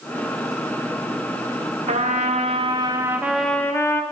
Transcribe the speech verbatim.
(no speech)